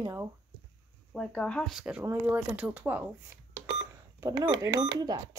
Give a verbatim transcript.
you know, like our half schedule, maybe like until twelve. But no, they don't do that.